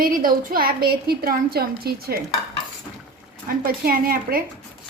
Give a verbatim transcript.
ઉમેરી દઉં છું. આ બે થી ત્રણ ચમચી છે અને પછી આને આપણે